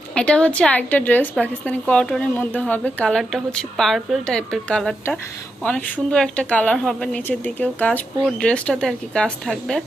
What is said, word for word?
এটা হচ্ছে আরেকটা ড্রেস পাকিস্তানি কটনের মধ্যে হবে, কালারটা হচ্ছে পার্পল টাইপের কালারটা, অনেক সুন্দর একটা কালার হবে, নিচের দিকেও কাজ, পুরো ড্রেসটাতে আর কি কাজ থাকবে।